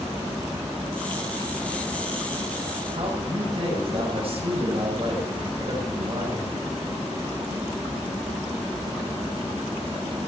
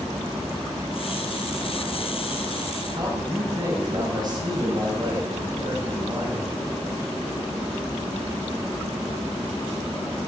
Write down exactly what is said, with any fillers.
How can you say that my speed in my life compared to water?